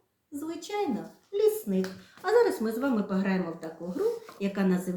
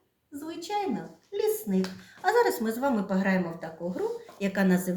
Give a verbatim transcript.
Звичайно, лісник. А зараз ми з вами пограємо в таку гру, яка називається